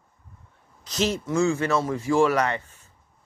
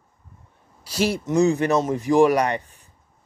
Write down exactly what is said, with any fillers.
Keep moving on with your life.